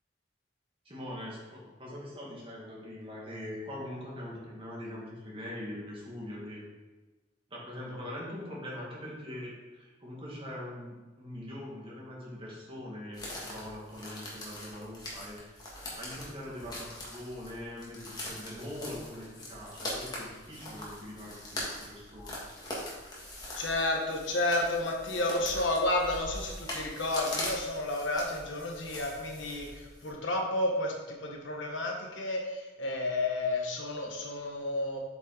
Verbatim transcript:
Simone, scu- cosa ti stavo dicendo prima? E qua comunque abbiamo il problema dei Campi Flegrei, del Vesuvio, che rappresentano veramente un problema anche perché comunque c'è un, un milione, un milione e mezzo di persone che si trovano attualmente in Valle D'Aosta e anche un piano di evacuazione esisterebbe molto inefficace, è molto difficile motivare tutte queste persone. Certo, certo Mattia, lo so, guarda, non so se tu ti ricordi, io sono laureato in geologia, quindi purtroppo questo tipo di problematiche eh, sono, sono